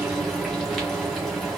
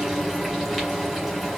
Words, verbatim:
(no speech)